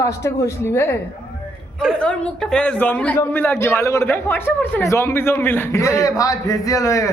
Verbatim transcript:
লাস্টে ঘষলি বে ওর মুখটা এ জম্বি জম্বি লাগছে ভালো করে দেখ ফর্সা ফর্সা লাগছে জম্বি জম্বি লাগছে এ ভাই ফেসিয়াল হয়ে